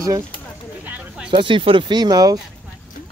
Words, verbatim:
Especially for the females.